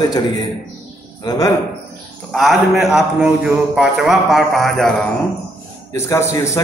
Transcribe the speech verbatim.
चलिए बराबर। तो आज मैं आप लोग जो पांचवा पाठ पढ़ाने जा रहा हूँ जिसका शीर्षक